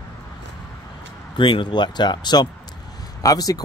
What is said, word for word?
green with a black top. So obviously